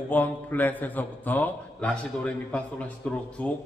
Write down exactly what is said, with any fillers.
오 번 플랫에서부터 라시도레미파솔라시도로 두